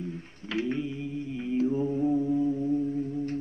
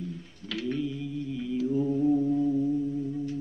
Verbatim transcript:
you.